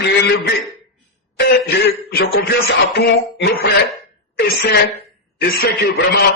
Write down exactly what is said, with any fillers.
élevé. Et je, je confie ça à tous nos frères et sœurs. Je sais que vraiment